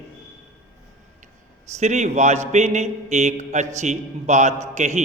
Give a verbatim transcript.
श्री वाजपेयी ने एक अच्छी बात कही।